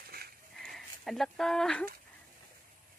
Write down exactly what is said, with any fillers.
Adlak ka.